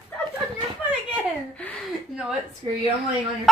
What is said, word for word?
Touch on your foot again. You know what? Screw you. I'm laying on your